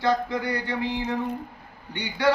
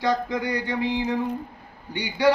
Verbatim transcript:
ਚੱਕਦੇ ਜ਼ਮੀਨ ਨੂੰ ਲੀਡਰ